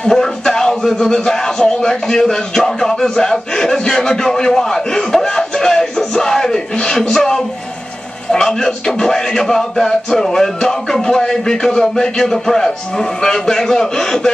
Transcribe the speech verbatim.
worth thousands, and this asshole next to you that's drunk off his ass is getting the girl you want. But that's today's society. So I'm just complaining about that too. And don't complain because it'll make you depressed. There's a... There's